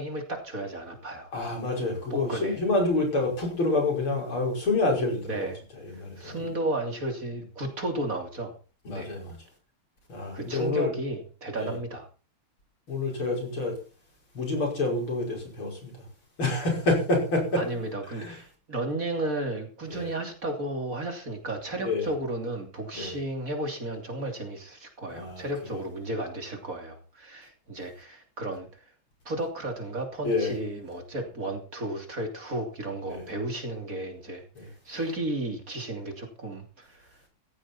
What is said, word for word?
힘을 딱 줘야지 안 아파요. 아 맞아요. 그거 힘 안 주고 있다가 푹 들어가면 그냥 아유 숨이 안 쉬어지더라고요. 네. 진짜 숨도 안 쉬어지, 구토도 나오죠. 맞아요, 네. 맞아요. 아, 그 충격이 오늘, 대단합니다. 오늘 제가 진짜 무지막지한 운동에 대해서 배웠습니다. 아닙니다. 근데 러닝을 꾸준히 하셨다고 하셨으니까 체력적으로는 네. 복싱 해보시면 정말 재미있으실 거예요. 아, 체력적으로 그래. 문제가 안 되실 거예요. 이제 그런 풋워크라든가 펀치, 예. 뭐 잽, 원투, 스트레이트 훅 이런 거 예. 배우시는 게 이제 예. 술기 익히시는 게 조금